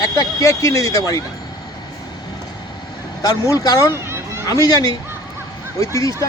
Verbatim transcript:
একটা কেক কিনে দিতে পারি না। তার মূল কারণ আমি জানি ওই তিরিশ টাকা